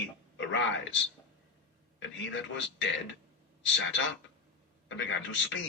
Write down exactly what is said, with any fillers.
Arise. And he that was dead sat up, and began to speak.